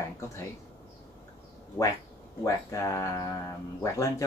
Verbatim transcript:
bạn có thể quạt quạt à, quạt lên cho